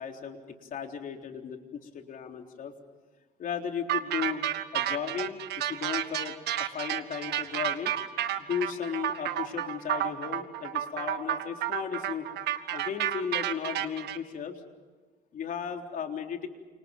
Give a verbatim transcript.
guys have exaggerated in the Instagram and stuff. Rather, you could do a jogging. If you don't find a time for jogging, do some uh, push-ups inside your home. That is far enough. If not, if you again feel like not doing push-ups, you have uh, medita-